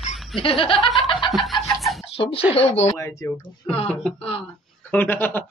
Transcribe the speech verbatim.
सबसे बम आए थे उठो हां हां